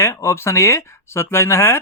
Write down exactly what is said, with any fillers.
है option A Sutlej नहर।